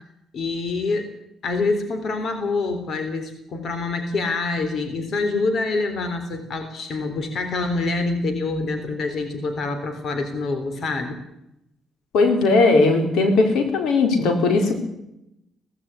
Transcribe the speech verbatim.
E às vezes comprar uma roupa, às vezes comprar uma maquiagem, isso ajuda a elevar a nossa autoestima, buscar aquela mulher interior dentro da gente e botar ela pra fora de novo, sabe? Pois é, eu entendo perfeitamente. Então, por isso